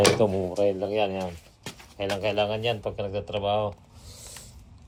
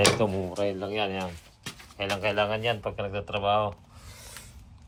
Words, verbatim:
Ito, mumurahin lang yan. yan. Kailang kailangan yan pag nagtatrabaho.